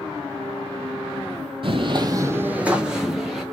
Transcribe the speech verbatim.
(no speech)